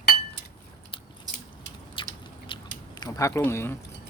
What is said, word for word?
เอาพักลงหนึ่ง